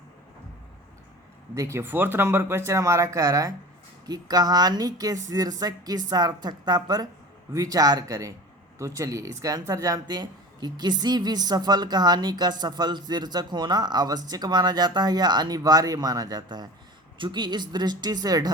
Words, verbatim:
देखिए fourth number question हमारा कह रहा है कि कहानी के शीर्षक की सार्थकता पर विचार करें। तो चलिए इसका आंसर जानते हैं कि किसी भी सफल कहानी का सफल शीर्षक होना आवश्यक माना जाता है या अनिवार्य माना जाता है। चूँकि इस दृष्टि से